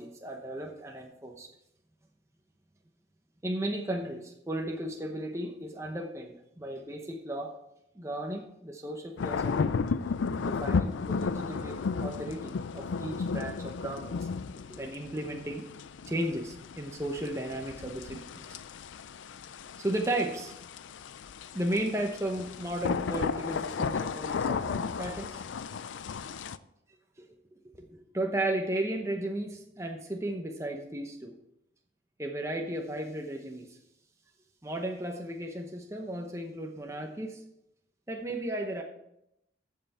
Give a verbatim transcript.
are developed and enforced. In many countries, political stability is underpinned by a basic law governing the social philosophy, defining the legitimate authority of each branch of government when implementing changes in social dynamics of the city. So the types, the main types of modern political systems are totalitarian regimes, and sitting besides these two, a variety of hybrid regimes. Modern classification system also include monarchies that may be either